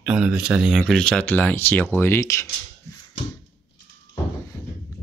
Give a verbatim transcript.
Uni bitadigan gulchatlarni ichiga qo'ydik.